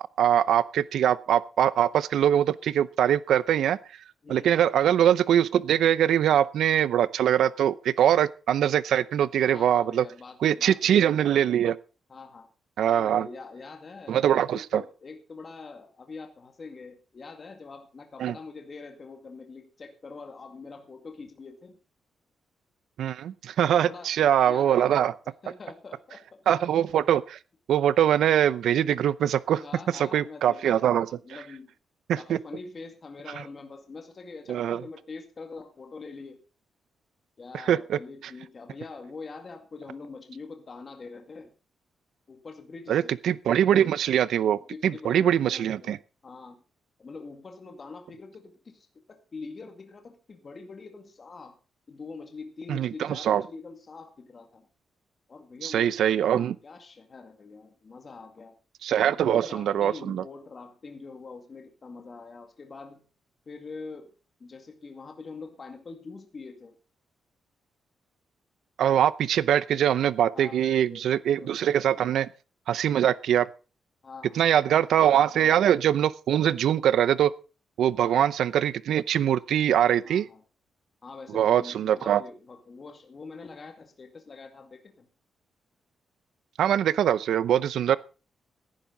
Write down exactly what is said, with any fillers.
आ, आपके ठीक आप, आप, आप आपस के लोग हैं वो तो ठीक है, तारीफ करते ही हैं। लेकिन अगर अगल बगल से कोई उसको देख रहे कि अरे भैया आपने बड़ा अच्छा लग रहा है, तो एक और अंदर से एक्साइटमेंट होती है, अरे वाह मतलब यार बात कोई अच्छी बात चीज हमने ले ली है। हाँ हाँ। हाँ हाँ। या, याद है तो मैं तो बड़ा खुश था। एक तो बड़ा, अभी आप हंसेंगे, याद है जब आप अपना हम्म कपड़ा मुझे दे रहे थे वो करने के लिए, चेक करो, और आप मेरा फोटो खींच लिए थे। हम्म। याद आ, अच्छा वो याद वाला था। आ वो फोटो, वो फोटो मैंने भेजी थी ग्रुप में सबको। हाँ हाँ सबको हाँ, मैं काफी देखा था, हंसा था मतलब काफी उसे। फनी फेस था मेरा, और मैं बस मैं सोचा कि अच्छा कोई बात नहीं, मैं टेस्ट कर, तो फोटो ले लिए। क्या, चलिए ठीक है भैया। वो याद है आपको, जब हम लोग मछलियों को दाना दे रहे थे ऊपर से ब्रिज अरे से, कितनी बड़ी बड़ी मछलियां थी वो, कितनी कितनी बड़ी बड़ी बड़ी मछलियां थी मछलियां वो। थी। हाँ, मतलब ऊपर से हम लोग दाना फेंक रहे थे तो कितनी, कितना क्लियर दिख रहा था, कितनी बड़ी बड़ी एकदम साफ, दो मछली, तीन मछली, एकदम चार साफ। मछली, एकदम साफ दिख रहा था। और भैया सही मतलब सही। और क्या शहर है भैया, मजा आ गया। शहर तो बहुत बोट सुंदर, बहुत राफ्टिंग, सुंदर। बोट राफ्टिंग जो हुआ उसमें कितना मजा आया। उसके बाद फिर जैसे कि वहां पे जो हम लोग पाइनएप्पल जूस पिए थे। और वहां पीछे बैठ के जब हमने बातें की हाँ एक दूसरे एक दूसरे के साथ, हमने हंसी मजाक किया, हाँ कितना हाँ यादगार था। वहां से याद है जब हम लोग फोन से जूम कर रहे थे, तो वो भगवान शंकर की कितनी अच्छी मूर्ति आ रही हाँ थी। हाँ हाँ। वैसे बहुत सुंदर था। ये वो वो मैंने लगाया था, स्टेटस लगाया था, आप देखे थे? हाँ मैंने देखा था उसे, बहुत ही सुंदर।